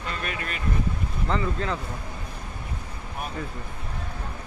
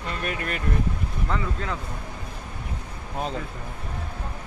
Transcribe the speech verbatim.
Wait wait wait ma'am रुकिए ना थोड़ा। हाँ